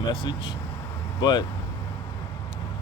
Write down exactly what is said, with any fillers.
message, but